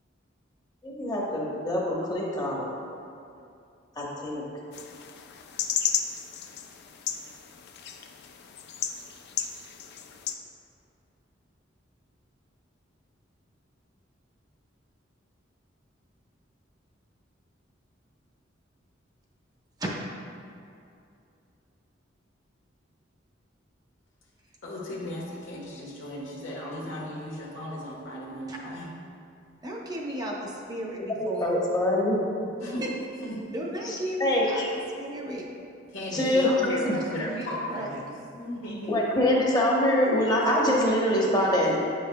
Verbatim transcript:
You have to double click on it, I think. Oh, Too Nasty Candy just joined. She said only time you use your phone is on Friday morning cry. Don't keep me out the spirit before. So funny. Do not keep me out the spirit. Candy, when Candace on her, when I, I just literally saw that